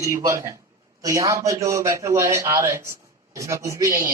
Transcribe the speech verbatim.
जीवन है। तो यहाँ पर जो बैठा हुआ है आर एक्स, इसमें कुछ भी नहीं है।